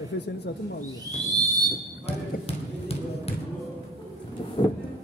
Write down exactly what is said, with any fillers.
Efe seni satın mı alıyor?